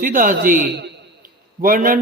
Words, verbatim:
तुलसीदास जी वर्णन